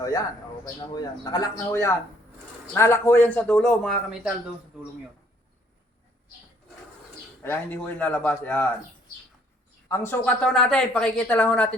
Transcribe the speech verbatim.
O yan, okay na ho yan. Nakalak na ho yan. Nalak ho yan sa dulo mga kamital, doon sa dulong yun. Kaya hindi ho yung lalabas. Yan. Ang sukat ho natin, pakikita lang ho natin